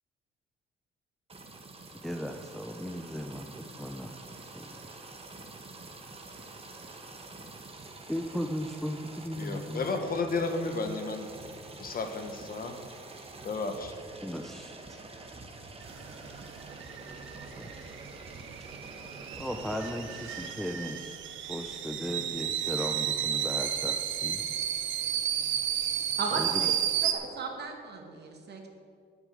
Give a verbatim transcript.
یه لحظه آقا می‌ذاری من بکنم این خودش باید ببین خودت یه دفعه میبندی من صفحه نیستم ببخش باش آقا فقط من کسی ترنش پشت بده بی احترام بکنه به هر شخصی آقا